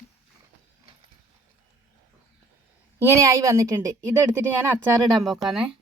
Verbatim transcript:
ഇങ്ങനെ ആയി വന്നിട്ടുണ്ട്. ഇതെടുത്തിട്ട് ഞാൻ അച്ചാറിടാൻ പോക്കാന്നേ.